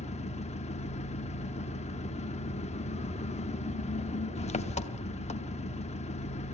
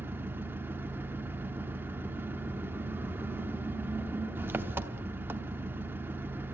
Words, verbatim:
(no speech)